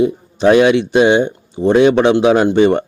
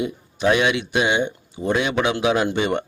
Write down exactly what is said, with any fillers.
தயாரித்த ஒரே படம் தான் அன்பே வா.